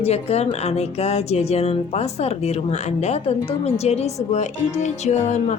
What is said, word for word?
Menjajakan aneka jajanan pasar di rumah Anda tentu menjadi sebuah ide jualan makanan